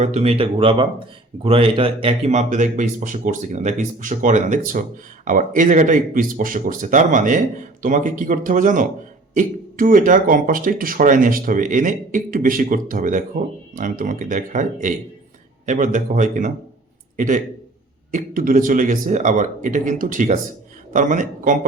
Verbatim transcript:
তুমি এটা ঘোরাবা, ঘোরায় এটা একই মাপে দেখবে স্পর্শ করছে কিনা। দেখো স্পর্শ করে না, দেখছো? আবার এই জায়গাটা একটু স্পর্শ করছে, তার মানে তোমাকে কি করতে হবে জানো? একটু এটা কম্পাসটা একটু সরাই নিয়ে আসতে হবে, এনে একটু বেশি করতে হবে। দেখো আমি তোমাকে দেখাই, এই এবার দেখো হয় কিনা, এটা একটু দূরে চলে গেছে, আবার এটা কিন্তু ঠিক আছে। তার মানে কম্পাস